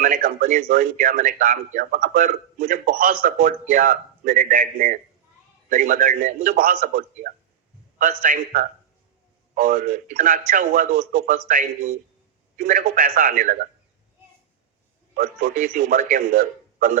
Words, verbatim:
मैंने company join किया, मैंने काम किया, वहाँ पर मुझे बहुत सपोर्ट किया मेरे डैड ने, मेरी मदर ने मुझे बहुत सपोर्ट किया। फर्स्ट टाइम था और इतना अच्छा हुआ दोस्तों फर्स्ट टाइम ही कि मेरे को पैसा आने लगा। और छोटी सी उम्र के अंदर पंद्रह